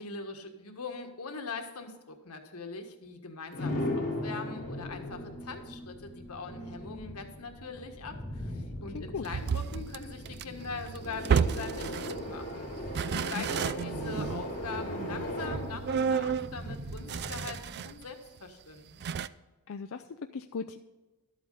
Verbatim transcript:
Spielerische Übungen ohne Leistungsdruck natürlich, wie gemeinsames Aufwärmen oder einfache Tanzschritte, die bauen Hemmungen ganz natürlich ab. Und Okay, in gut. Kleingruppen können sich die Kinder sogar gegenseitig Druck machen. Steigern diese Aufgaben langsam nach und nach, damit Unsicherheiten und Selbst verschwinden. Also das sind wirklich gute